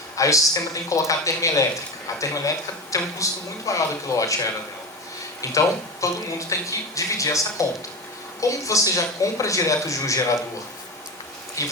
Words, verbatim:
Aí o sistema tem que colocar a termoelétrica. A termoelétrica tem um custo muito maior do quilowatt-hora dela. Então, todo mundo tem que dividir essa conta. Como você já compra direto de um gerador